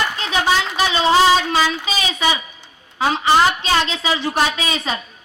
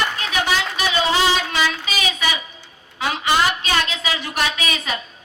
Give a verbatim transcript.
आपकी जबान का लोहा आज मानते हैं सर, हम आपके आगे सर झुकाते हैं सर।